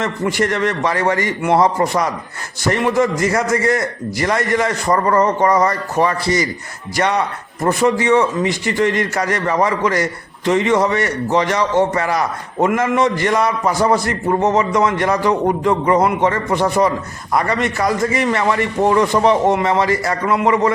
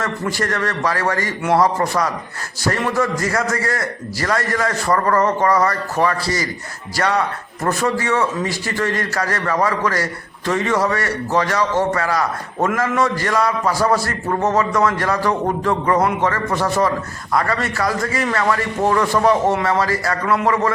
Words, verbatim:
পৌঁছে যাবে বাড়ি বাড়ি মহাপ্রসাদ। সেই মতো দীঘা থেকে জেলায় জেলায় সরবরাহ করা হয় খোয়া ক্ষীর, যা প্রসাদীয় মিষ্টি তৈরির কাজে ব্যবহার করে তৈরি হবে গজা ও প্যারা। অন্যান্য জেলার পাশাপাশি পূর্ব বর্ধমান জেলাতেও উদ্যোগ গ্রহণ করে প্রশাসন। আগামীকাল থেকেই মেমারি পৌরসভা ও মেমারি এক নম্বর বলে